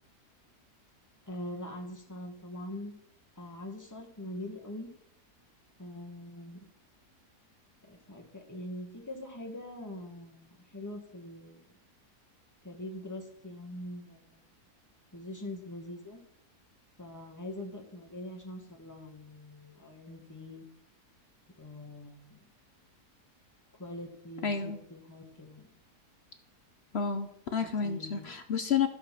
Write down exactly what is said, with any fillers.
آه لا، عايزة اشتغل طبعا. آه عايزة اشتغل في مجال قوي. آه ف- ك- يعني في كذا حاجة حلوة في الكارير دراستي يعني، بوزيشنز لذيذة. فعايزة أبدأ في مجالي عشان أوصلها يعني. ار ان دي و quality ايوه. safety وحاجات كده. اه انا كمان بصراحه. انتي بصي انا